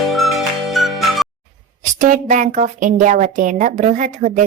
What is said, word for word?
state bank of India ವತಿಯಿಂದ ಬೃಹತ್ ಹುದ್ದೆ